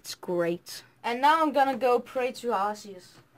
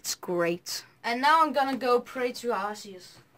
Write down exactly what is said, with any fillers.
It's great. And now I'm gonna go pray to Arceus.